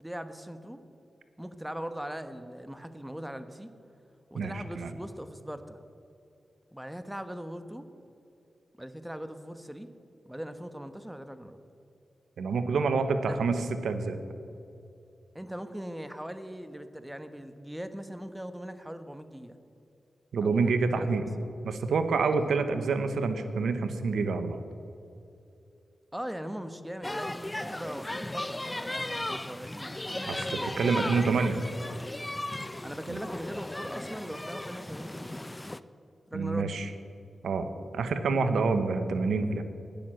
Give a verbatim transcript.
دي على بلاي ستيشن اتنين، ممكن تلعبها برضه على المحاكي اللي موجوده على البي سي، وتلعب جاد اوف جوست اوف سبارتا، وبعد كده تلعب جاد اوف وور اتنين، بعد كده تلعب جاد اوف وور تلاتة، وبعدين ألفين وتمنتاشر بعدين راجناروك. يعني هم كلهم على بعض بتاع خمس ست اجزاء. انت ممكن حوالي يعني بالجيجات مثلا ممكن ياخدوا منك حوالي أربعمية جيجا. أربعمية جيجا تحديث، بس تتوقع اول ثلاث اجزاء مثلا مش هتكمل خمسين جيجا على بعض. اه يعني هم مش جامد. بتكلم ألفين وتمانية. انا بكلمك من غير الخطوط اصلا لوحدها مثلا راجناروك. ماشي. اه اخر كام واحده اه ب تمانين فيها.